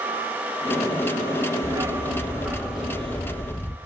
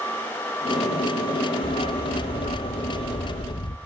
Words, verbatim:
(no speech)